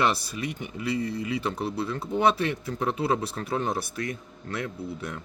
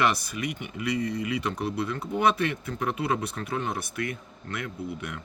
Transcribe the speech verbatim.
Час літ, лі, літом, коли будете інкубувати, температура безконтрольно рости не буде.